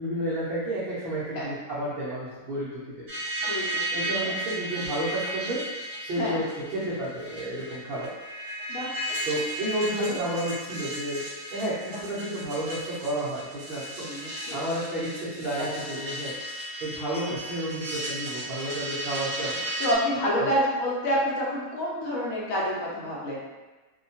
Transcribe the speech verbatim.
বিভিন্ন এলাকাকে একেক সময় একেক হ্যাঁ। জিনিস খাবার দেয় মানুষ গরিব দুঃখীদের। গরিব দুঃখীদের। ওইটা হচ্ছে যে ভালো কাজ করবে সে হ্যাঁ। হচ্ছে খেতে পারবে এরকম খাবার। তো এই অভিজ্ঞতা আমাদের ছিল যে হ্যাঁ কিছুটা কিন্তু ভালো কাজ তো করা হয়, কিন্তু আমার একটা ইচ্ছে ছিল আগে থেকে যে হ্যাঁ এই ভালো কাজের অভিজ্ঞতা নিব, ভালো কাজে খাওয়ার পর। তো আপনি ভালো কাজ বলতে আপনি তখন কোন ধরনের কাজের কথা ভাবলেন?